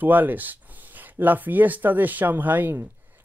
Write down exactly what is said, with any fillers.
actuales. La fiesta de Samhain,